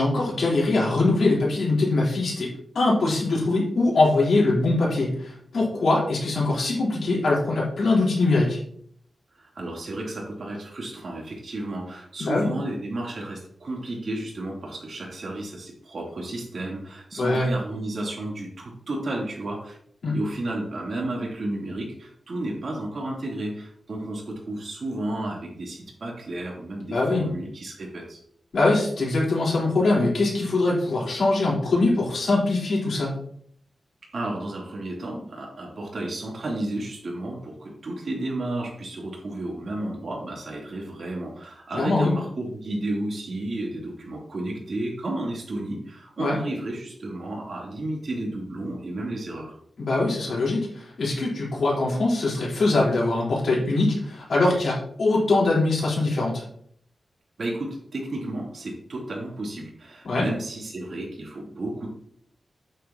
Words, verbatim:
J'ai encore galéré à renouveler les papiers d'identité de ma fille, c'était impossible de trouver où envoyer le bon papier. Pourquoi est-ce que c'est encore si compliqué alors qu'on a plein d'outils numériques? Alors c'est vrai que ça peut paraître frustrant, effectivement. Bah Souvent, les démarches, elles restent compliquées justement parce que chaque service a ses propres systèmes, oui. sans vraie Ouais. harmonisation du tout total, tu vois. Et au Hmm. final, bah, même avec le numérique, tout n'est pas encore intégré. Donc on se retrouve souvent avec des sites pas clairs ou même des Bah oui. formules qui se répètent. Bah oui, c'est exactement ça mon problème. Mais qu'est-ce qu'il faudrait pouvoir changer en premier pour simplifier tout ça? Alors, dans un premier temps, un, un portail centralisé justement pour que toutes les démarches puissent se retrouver au même endroit, bah, ça aiderait vraiment. Avec Clairement, un oui. parcours guidé aussi et des documents connectés, comme en Estonie, on Ouais. arriverait justement à limiter les doublons et même les erreurs. Bah oui, ce serait logique. Est-ce que tu crois qu'en France, ce serait faisable d'avoir un portail unique alors qu'il y a autant d'administrations différentes? Bah écoute, techniquement, c'est totalement possible, même Ouais. si c'est vrai qu'il faut beaucoup